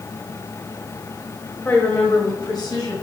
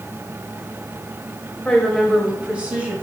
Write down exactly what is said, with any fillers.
Probably remember with precision.